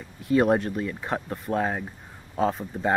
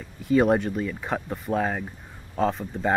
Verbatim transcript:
he allegedly had cut the flag off of the back